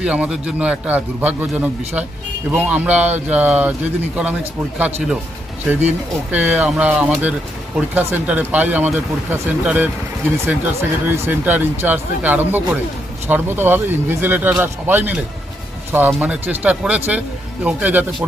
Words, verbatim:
আমাদের জন্য একটা দুর্ভাগ্যজনক বিষয় এবং আমরা যেদিন ইকোনমিক্স পরীক্ষা ছিল সেই দিন ওকে আমরা আমাদের পরীক্ষা সেন্টারে পাই। আমাদের পরীক্ষা সেন্টারের যিনি সেন্টার সেক্রেটারি, সেন্টার ইনচার্জ থেকে আরম্ভ করে সর্বতভাবে ইনভিজিলেটররা সবাই মিলে মানে চেষ্টা করেছে ওকে যাতে